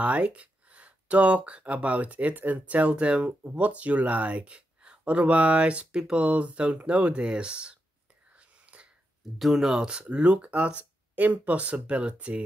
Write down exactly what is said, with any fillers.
like, talk about it and tell them what you like. Otherwise, people don't know this. Do not look at impossibility.